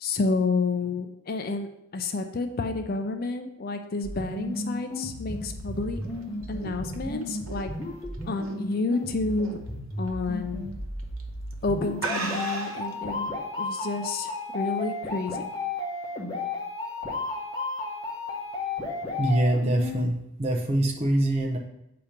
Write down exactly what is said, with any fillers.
So and, and accepted by the government, like these betting sites makes public announcements like on YouTube, on Open T V, and, and it's just really crazy. Yeah, definitely, definitely it's crazy, and